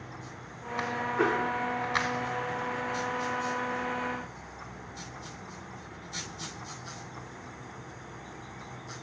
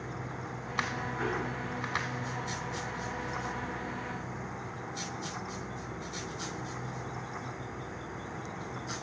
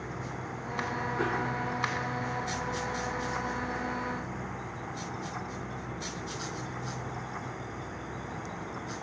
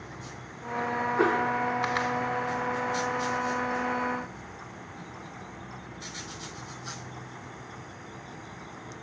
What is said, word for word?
(no speech)